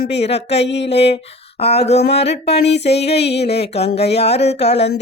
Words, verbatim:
பிறக்கையிலே ஆகும் அருட்பணி செய்கையிலே கங்கையாறு கலந்து